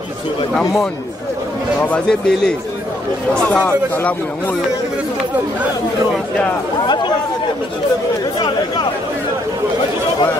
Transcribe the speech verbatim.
na monde on va se belé ça salamu yango ouais